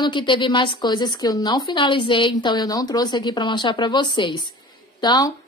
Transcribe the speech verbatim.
Que teve mais coisas que eu não finalizei, então eu não trouxe aqui para mostrar para vocês. Então,